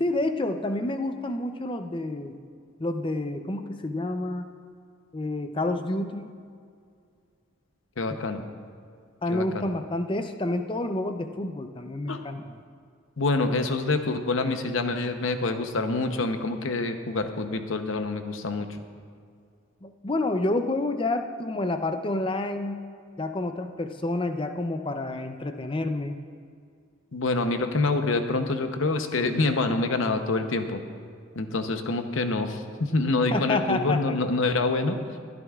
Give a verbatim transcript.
Sí, de hecho, también me gustan mucho los de, los de, ¿cómo que se llama? Eh, Call of Duty. Qué bacán, A qué mí me gustan bacán. bastante eso y también todos los juegos de fútbol también me encantan. Bueno, esos de fútbol a mí sí ya me, me dejó de gustar mucho. A mí como que jugar fútbol ya no me gusta mucho. Bueno, yo lo juego ya como en la parte online, ya con otras personas, ya como para entretenerme. Bueno, a mí lo que me aburrió de pronto yo creo es que mi hermano me ganaba todo el tiempo. Entonces como que no, no di con el fútbol, no, no, no era bueno.